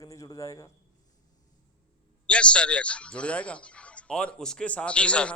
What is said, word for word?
नहीं जुड़ जाएगा? यस सर, यस जुड़ जाएगा। और उसके साथ ही